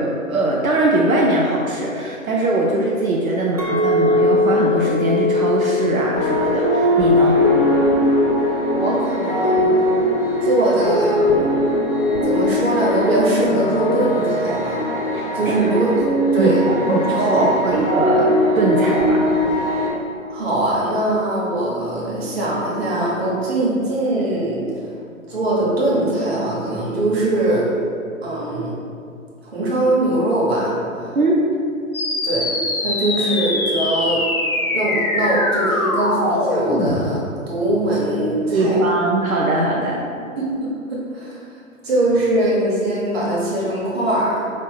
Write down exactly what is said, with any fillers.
呃，当然比外面好吃，但是我就是自己觉得麻烦嘛，要花很多时间去超市啊什么的。你呢？我可能做的怎么说呢，我比较适合做炖菜，就是对，我炒那个炖菜吧。好啊，那我想一下，我最近做的炖菜啊，可能就是嗯红烧牛肉吧。嗯，对，它就是主要，那我那我就可以告诉你一下我的独门菜谱。地方，好的好的。就是你先把它切成块儿，